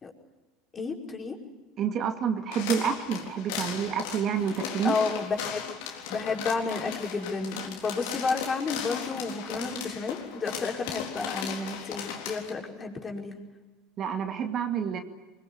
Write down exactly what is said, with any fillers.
إيه بتقولي إيه؟ أنتِ أصلًا بتحبي الأكل، بتحبي تعملي أكل يعني وتاكليه؟ آه باحب، باحب أعمل أكل جدًا، ب بُصّي باعرف أعمل برضه مكرونة بالبشاميل، دي أكتر أكلة باحب أعملها، أنتِ إيه أكتر أكلة بتحبي تعمليها؟ لأ أنا باحب أعمل